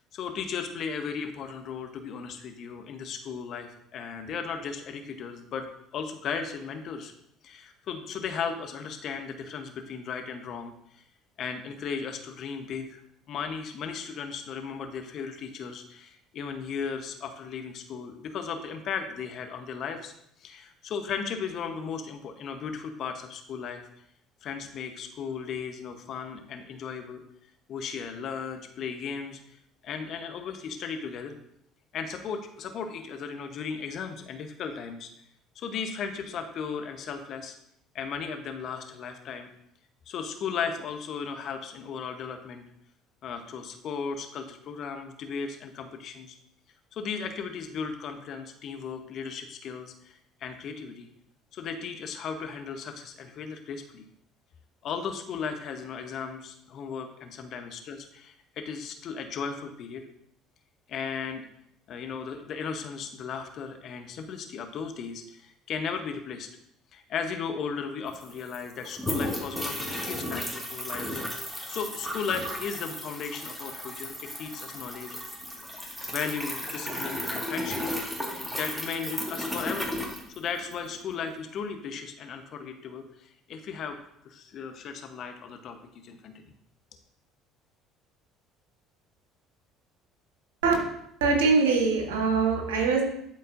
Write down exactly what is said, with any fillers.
So teachers play a very important role, to be honest with you, in the school life, and they are not just educators but also guides and mentors. So, so they help us understand the difference between right and wrong, and encourage us to dream big. Many many students you know, remember their favorite teachers even years after leaving school because of the impact they had on their lives. So friendship is one of the most important, you know, beautiful parts of school life. Friends make school days, you know, fun and enjoyable. We share lunch, play games, and, and obviously study together, and support support each other, you know, during exams and difficult times. So these friendships are pure and selfless, and many of them last a lifetime. So school life also, you know, helps in overall development uh, through sports, cultural programs, debates, and competitions. So these activities build confidence, teamwork, leadership skills, and creativity. So they teach us how to handle success and failure gracefully. Although school life has you know exams, homework, and sometimes stress, it is still a joyful period. And uh, you know the, the innocence, the laughter, and simplicity of those days can never be replaced. As we grow older, we often realize that school life was one of the happiest times of our lives. So school life is the foundation of our future. It teaches us knowledge, values, discipline, and friendship that remain with us forever. So that's why school life is truly precious and unforgettable. If you have to uh, shed some light on the topic, you can continue. Certainly, uh, I was